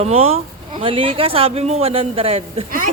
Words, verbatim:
Mo? Mali ka, sabi mo one hundred.